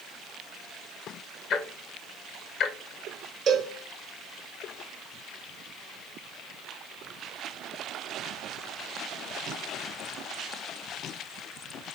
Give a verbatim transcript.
(no speech)